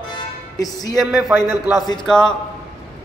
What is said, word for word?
इस C M A final classes का